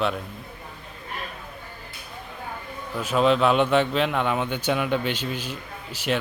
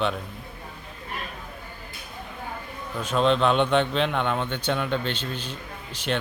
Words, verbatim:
পারেন। তো সবাই ভালো থাকবেন আর আমাদের চ্যানেলটা বেশি বেশি শেয়ার